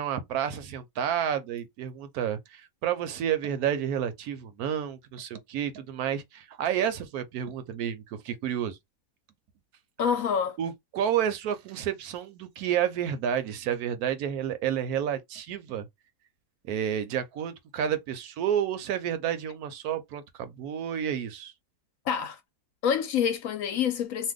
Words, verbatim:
uma praça sentada e pergunta: para você a verdade é relativa ou não, que não sei o que e tudo mais. Aí essa foi a pergunta mesmo que eu fiquei curioso. Aham. O, qual é a sua concepção do que é a verdade? Se a verdade é, rela- ela é relativa, é, de acordo com cada pessoa, ou se a verdade é uma só, pronto, acabou e é isso. Tá. Antes de responder isso, eu preciso